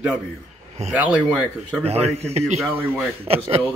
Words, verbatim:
W. Valley Wankers. Everybody can be a Valley Wanker. Just know